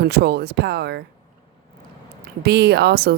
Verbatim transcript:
control is power. B, also